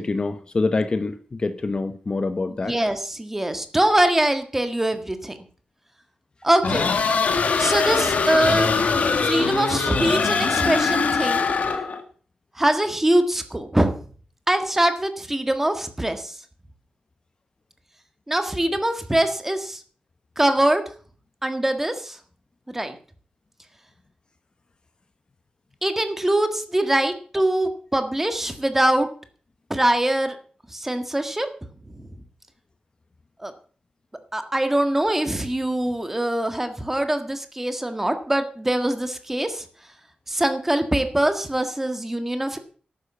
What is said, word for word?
you know, so that I can get to know more about that. Yes, yes. Don't worry, I'll tell you everything. Okay. So this uh, freedom of speech and expression thing has a huge scope. I'll start with freedom of press. Now, freedom of press is covered under this right. It includes the right to publish without prior censorship. Uh, I I don't know if you uh, have heard of this case or not, but there was this case, Sankal Papers versus Union of